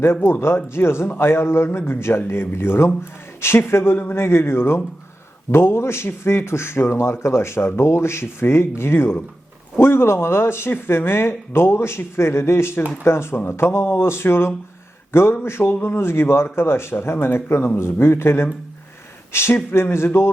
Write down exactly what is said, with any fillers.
Ve burada cihazın ayarlarını güncelleyebiliyorum. Şifre bölümüne geliyorum. Doğru şifreyi tuşluyorum arkadaşlar. Doğru şifreyi giriyorum. Uygulamada şifremi doğru şifreyle değiştirdikten sonra tamama basıyorum. Görmüş olduğunuz gibi arkadaşlar hemen ekranımızı büyütelim. Şifremizi doğru